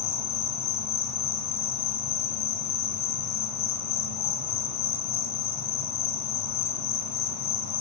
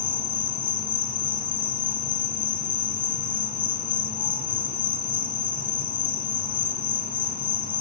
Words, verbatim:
(no speech)